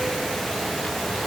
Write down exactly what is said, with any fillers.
(no speech)